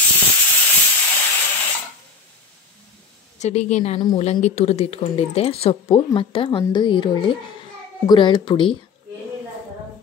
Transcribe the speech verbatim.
ಚಡಿಗೆ ನಾನು ಮೂಲಂಗಿ ತುರಿದಿಟ್ಕೊಂಡಿದ್ದೆ, ಸೊಪ್ಪು ಮತ್ತು ಒಂದು ಈರುಳ್ಳಿ, ಗುರಳ್ ಪುಡಿ,